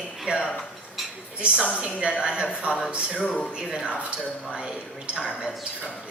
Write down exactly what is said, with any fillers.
Yeah, it is something that I have followed through even after my retirement from